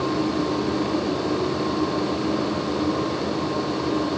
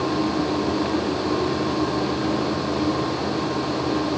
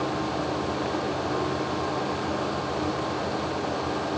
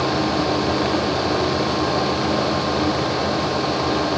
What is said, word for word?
(no speech)